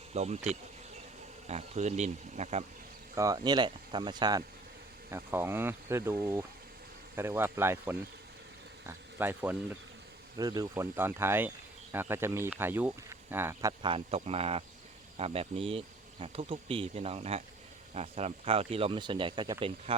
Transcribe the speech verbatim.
ล้มติดพื้นดินนะครับก็นี่แหละธรรมชาติของฤดูเขาเรียกว่าปลายฝนปลายฝนฤดูฝนตอนท้ายก็จะมีพายุพัดผ่านตกมาแบบนี้ทุกๆปีพี่น้องนะฮะสำหรับข้าวที่ล้มในส่วนใหญ่ก็จะเป็นข้าว